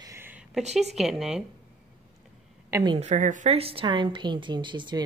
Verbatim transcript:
But she's getting it. I mean, for her first time painting, she's doing